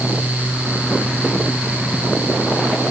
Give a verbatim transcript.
(no speech)